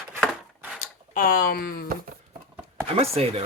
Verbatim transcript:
Um, I must say though,